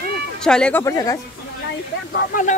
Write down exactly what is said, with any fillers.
चलेगा ऊपर से